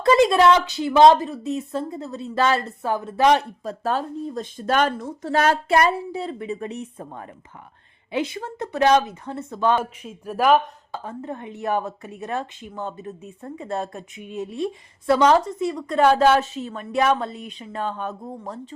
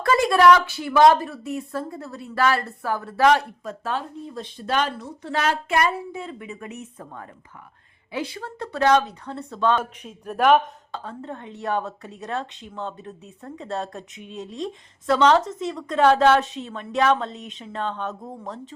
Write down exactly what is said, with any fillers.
ಒಕ್ಕಲಿಗರ ಕ್ಷೇಮಾಭಿವೃದ್ಧಿ ಸಂಘದವರಿಂದ ಎರಡ್ ಸಾವಿರದ ಇಪ್ಪತ್ತಾರನೇ ವರ್ಷದ ನೂತನ ಕ್ಯಾಲೆಂಡರ್ ಬಿಡುಗಡೆ ಸಮಾರಂಭ ಯಶವಂತಪುರ ವಿಧಾನಸಭಾ ಕ್ಷೇತ್ರದ ಅಂದ್ರಹಳ್ಳಿಯ ಒಕ್ಕಲಿಗರ ಕ್ಷೇಮಾಭಿವೃದ್ಧಿ ಸಂಘದ ಕಚೇರಿಯಲ್ಲಿ ಸಮಾಜ ಸೇವಕರಾದ ಶ್ರೀ ಮಂಡ್ಯ ಮಲ್ಲೇಶಣ್ಣ ಹಾಗೂ ಮಂಜು